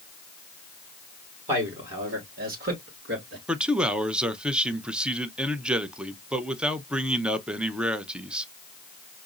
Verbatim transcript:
Pyro, however, has quick grip. For two hours our fishing proceeded energetically, but without bringing up any rarities.